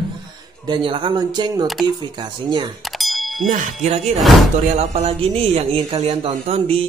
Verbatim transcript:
dan nyalakan lonceng notifikasinya. Nah, kira-kira tutorial apa lagi nih yang ingin kalian tonton di